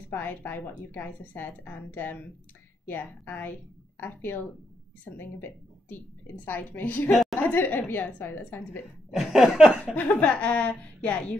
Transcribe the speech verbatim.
inspired by what you guys have said, and um, yeah, I I feel something a bit deep inside me. I don't. Um, yeah, sorry, that sounds a bit. Uh, but uh, yeah, you